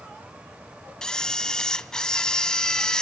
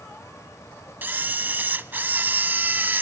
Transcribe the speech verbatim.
(no speech)